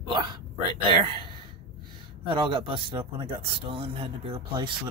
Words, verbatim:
right there. That all got busted up when it got stolen, had to be replaced. So